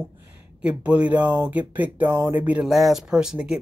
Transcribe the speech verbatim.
get bullied on, get picked on. They be the last person to get